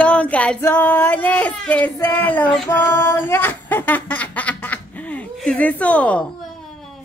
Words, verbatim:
Con calzones que se lo ponga. ¿Qué es eso?